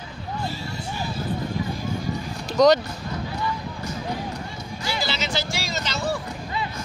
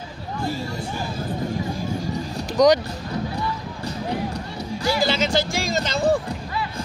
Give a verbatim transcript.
Good. Jing, kailangan sa Jing, tahu.